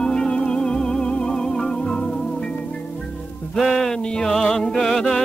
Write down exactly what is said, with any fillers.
Then younger than